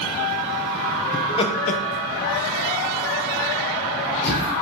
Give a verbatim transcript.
(no speech)